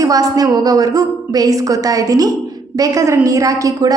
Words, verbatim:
ವಾಸನೆ ಹೋಗೋವರೆಗೂ ಬೇಯಿಸ್ಕೊತಾ ಇದ್ದೀನಿ. ಬೇಕಾದರೆ ನೀರು ಹಾಕಿ ಕೂಡ